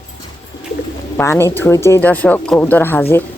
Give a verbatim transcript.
পানি থুইতেই দর্শক কবুতর হাজির।